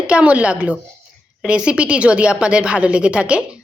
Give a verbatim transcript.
কেমন লাগলো রেসিপিটি যদি আপনাদের ভালো লেগে থাকে